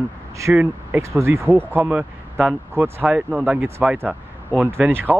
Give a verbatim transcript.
schön explosiv hochkomme, dann kurz halten und dann geht's weiter. Und wenn ich raus